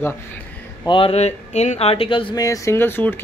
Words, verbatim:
और इन आर्टिकल्स में single suit की